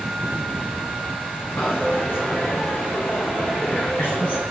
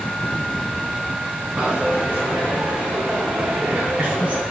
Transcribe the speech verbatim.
(no speech)